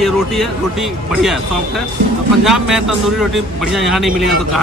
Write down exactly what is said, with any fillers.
ये रोटी है, रोटी बढ़िया है, सॉफ्ट है। पंजाब में तंदूरी रोटी बढ़िया यहाँ नहीं मिलेगा तो कहाँ